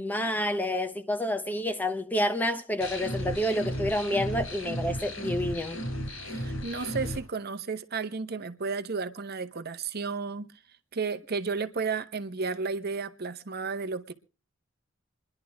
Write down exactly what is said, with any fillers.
animales y cosas así, que sean tiernas, pero representativas de lo que estuvieron viendo, y me parece divino. No sé si conoces a alguien que me pueda ayudar con la decoración, que, que yo le pueda enviar la idea plasmada de lo que